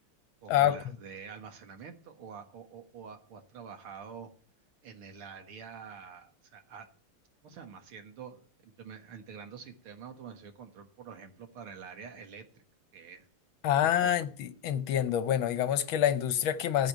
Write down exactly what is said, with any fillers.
o Ah, áreas de almacenamiento o, ha- o, o- o ha- o has trabajado en el área, o sea, ha- ¿cómo se llama? Haciendo, implemen- integrando sistemas de automatización y control, por ejemplo, para el área eléctrica, que es lo ah, tuyo. enti- entiendo. Bueno, digamos que la industria que más